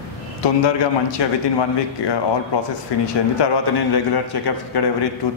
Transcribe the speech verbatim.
తొందరగా మంచిగా with in one week all process finish అయింది. తర్వాత నేను రెగ్యులర్ చెకప్స్ ఇక్కడ ఎవ్రీ టూ